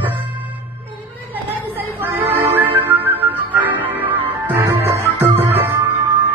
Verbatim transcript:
(no speech)